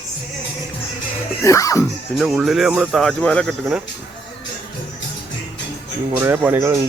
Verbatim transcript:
പിന്നെ ഉള്ളിൽ നമ്മൾ താജ്മഹലൊക്കെ ഇട്ടിക്കണ്. കുറേ പണികളുണ്ട്.